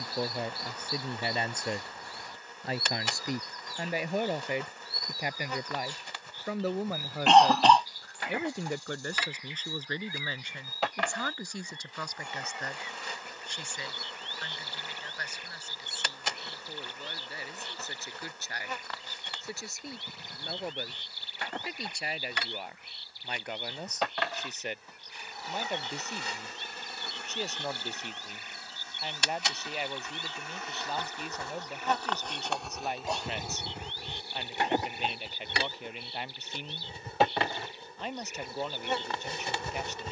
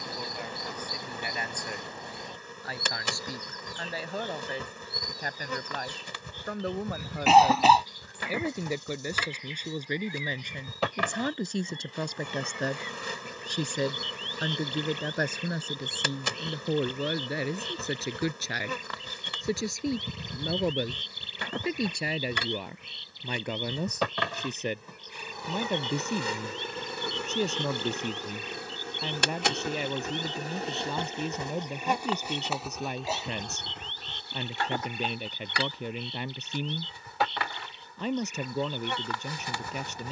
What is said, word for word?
for her asking he had answered, I can't speak. And I heard of it, the captain replied. From the woman herself. Everything that could distress me, she was ready to mention. It's hard to see such a prospect as that, she said, and to give it up as soon as it is seen. In the whole world, there isn't such a good child, such a sweet, lovable, pretty child as you are. My governess, she said, might have deceived me. She has not deceived me. I am glad to say I was able to make his last days on earth the happiest days of his life, friends. And if Captain Benedict had got here in time to see me, I must have gone away to the junction to catch the